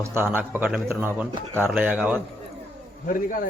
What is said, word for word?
वाजता नाक पकडला मित्रांनो आपण कारला या गावात.